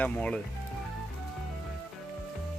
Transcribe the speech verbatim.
മോള്